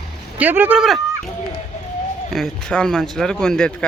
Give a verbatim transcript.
Gel buraya buraya buraya. Evet, Almancıları gönderdik